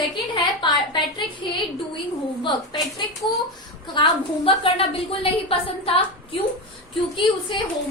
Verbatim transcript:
Second है Patrick hate doing homework. Patrick को काम होमवर्क करना बिल्कुल नहीं पसंद था। क्यों? क्योंकि उसे होम